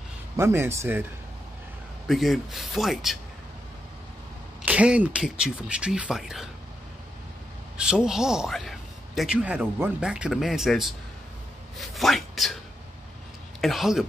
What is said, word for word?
My man said, begin fight. Ken kicked you from Street Fighter so hard that you had to run back to the man, says, fight, and hug him.